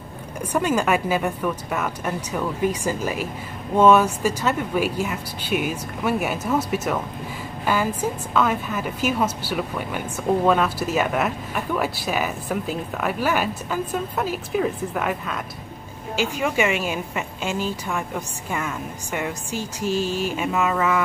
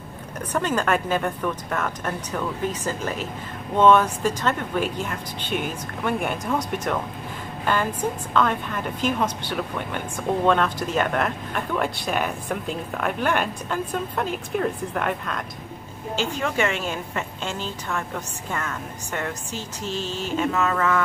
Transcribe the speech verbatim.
something that I'd never thought about until recently was the type of wig you have to choose when going to hospital. And since I've had a few hospital appointments, all one after the other, I thought I'd share some things that I've learned and some funny experiences that I've had. If you're going in for any type of scan, so C T, M R I,